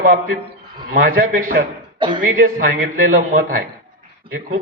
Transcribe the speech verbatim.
बाबतीत माझ्यापेक्षा तुम्ही जे सांगितलेलं मत आहे हे खूप